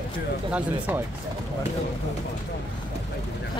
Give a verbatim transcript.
London Sykes.